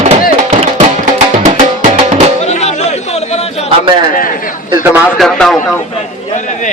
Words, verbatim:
अब मैं इल्तमास करता हूँ